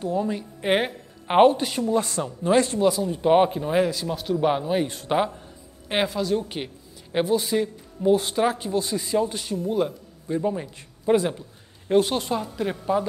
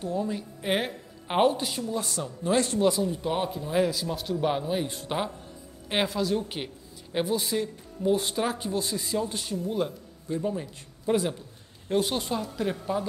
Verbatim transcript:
do homem é a autoestimulação. Não é estimulação de toque, não é se masturbar, não é isso, tá? É fazer o quê? É você mostrar que você se autoestimula verbalmente. Por exemplo, eu sou sua trepada